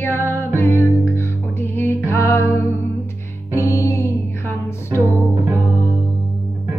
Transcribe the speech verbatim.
Buk, och det är kallt i hans stora